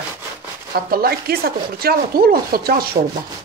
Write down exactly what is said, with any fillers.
هتطلعي الكيس هتخرطيه على طول وهتحطيه على الشوربه.